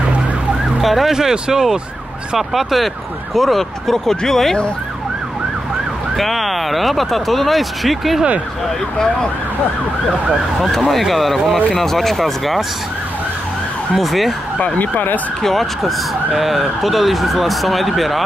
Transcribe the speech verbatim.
Caramba, Jair, o seu sapato é coro, crocodilo, hein? É. Caramba, tá todo na estica, hein, Jair? Aí tá, ó. Então tamo aí, galera. Vamos aqui nas Óticas Gás. Vamos ver. Me parece que óticas, é, toda a legislação é liberada.